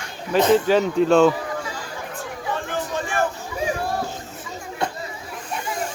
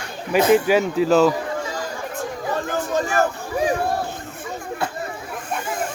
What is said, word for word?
mấy cái chuyện đi lâu